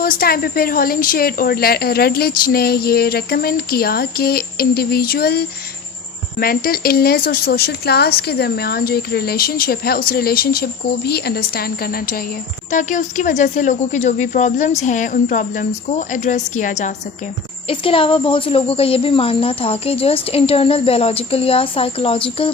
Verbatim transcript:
उस टाइम पे फिर हॉलिंग शेड और रेडलिच ने ये रेकमेंड किया कि इंडिविजुअल मेंटल इलनेस और सोशल क्लास के दरमियान जो एक रिलेशनशिप है उस रिलेशनशिप को भी अंडरस्टैंड करना चाहिए ताकि उसकी वजह से लोगों के जो भी प्रॉब्लम्स हैं उन प्रॉब्लम्स को एड्रेस किया जा सके। इसके अलावा बहुत से लोगों का ये भी मानना था कि जस्ट इंटरनल बायोलॉजिकल या साइकोलॉजिकल